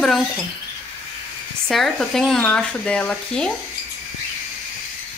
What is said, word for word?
branco, certo? Eu tenho um macho dela aqui.